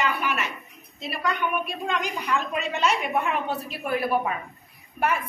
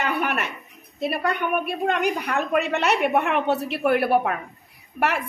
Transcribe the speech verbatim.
হোৱা নাই তেনেকুৱা সামগ্ৰীবোৰ আমি ভাল কৰি পেলাই ব্যৱহাৰ উপযোগী কৰি ল'ব পাৰোঁ বা